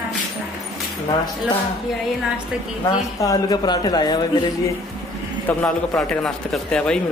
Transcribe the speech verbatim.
नाश्ता आइए नाश्ता कीजिए। नाश्ता आलू के पराठे लाया भाई मेरे लिए, तो अपना आलू के पराठे का नाश्ता करते हैं भाई।